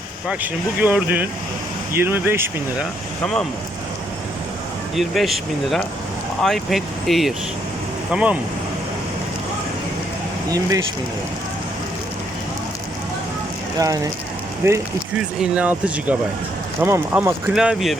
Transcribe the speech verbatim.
Bak şimdi bu gördüğün yirmi beş bin lira, tamam mı? yirmi beş bin lira iPad Air, tamam mı? yirmi beş bin lira. Yani ve iki yüz elli altı gigabayt. Tamam mı? Ama klavye